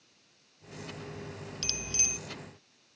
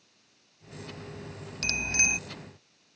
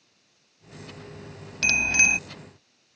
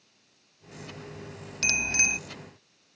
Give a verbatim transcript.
(no speech)